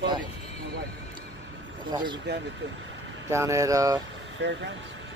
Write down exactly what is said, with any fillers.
Down at uh, Fairgrounds.